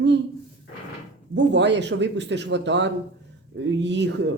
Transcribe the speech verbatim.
Ні. Буває, що випустиш в отару їх.